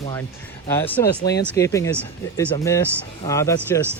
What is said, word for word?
line. Uh, some of this landscaping is is a miss. Uh, that's just